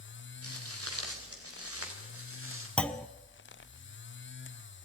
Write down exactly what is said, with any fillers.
(no speech)